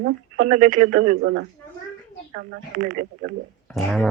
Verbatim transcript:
ফোনে দেখলে তো হইব না, সামনাসামনি দেখা গেল।